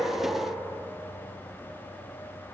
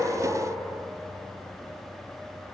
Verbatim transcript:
(no speech)